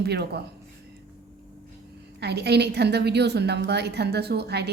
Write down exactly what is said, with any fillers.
ꯕꯤꯔꯣꯀꯣ ꯍꯥꯏꯗꯤ ꯑꯩꯅ ꯏꯊꯟꯗ ꯚꯤꯗꯤꯑꯣꯁꯨ ꯅꯝꯕ ꯏꯊꯟꯗꯁꯨ ꯍꯥꯏꯗꯤ